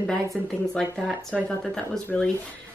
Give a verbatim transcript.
bags and things like that. So I thought that that was really